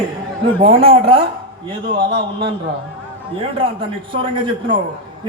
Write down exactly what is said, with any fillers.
నువ్వు బాగున్నావట్రా? ఏదో అలా ఉన్నాను రా. ఏమిట్రా అంత నిక్షోరంగా చెప్తున్నావు?